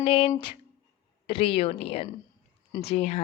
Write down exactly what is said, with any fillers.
नेंट reunion. जी हाँ